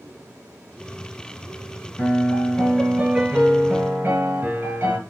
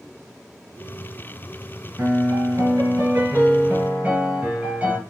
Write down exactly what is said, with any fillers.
(no speech)